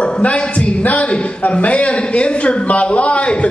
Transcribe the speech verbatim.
nineteen ninety, a man entered my life.